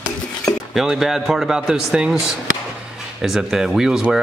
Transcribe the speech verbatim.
The only bad part about those things is that the wheels wear